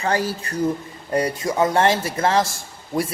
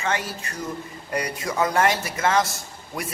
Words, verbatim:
trying to uh, to align the glass with